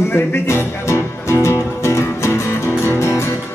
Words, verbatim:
Репетиция.